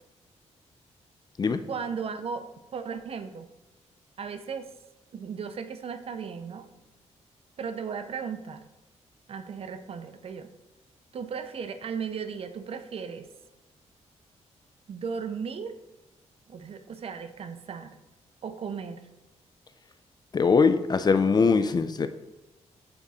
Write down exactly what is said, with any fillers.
Dime. Cuando hago, por ejemplo, a veces, yo sé que eso no está bien, ¿no? Pero te voy a preguntar, antes de responderte yo. ¿Tú prefieres, al mediodía, tú prefieres dormir, o sea, descansar, o comer? Te voy a ser muy sincero.